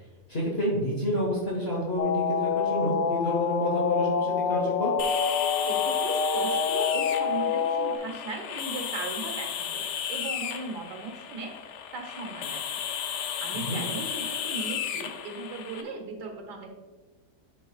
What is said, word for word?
সেক্ষেত্রে নিজের অবস্থানে শান্তভাবে টিকে থাকার জন্য কি ধরনের কথা বলা সবচেয়ে কার্যকর? এক্ষেত্রে স্পষ্ট ও সংবেদনশীল ভাষায় নিজের কারণটা দেখাবো এবং অন্যের মতামত শুনে তার সম্মান দেখাবো। আমি কেন সিদ্ধান্ত নিয়েছি এভাবে বললে বিতর্কটা অনেক